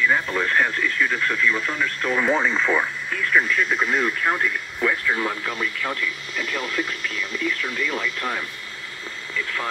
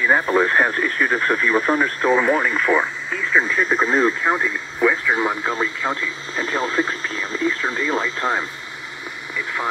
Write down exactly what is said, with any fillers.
Indianapolis has issued a severe thunderstorm warning for eastern Tippecanoe County, western Montgomery County, until six p m Eastern Daylight Time. It's five